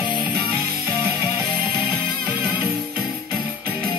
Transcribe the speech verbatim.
(no speech)